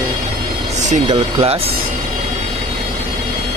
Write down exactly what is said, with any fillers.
single class